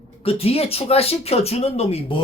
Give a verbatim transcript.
그 뒤에 추가시켜주는 놈이 뭐